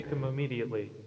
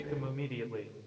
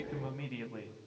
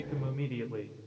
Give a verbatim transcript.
him immediately.